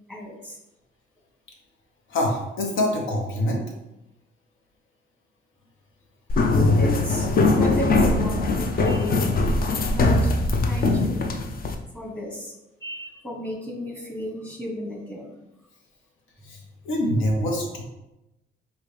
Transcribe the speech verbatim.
Huh, is that a compliment? It's, if it's not, please thank you for this, for making me feel human again. You never stop.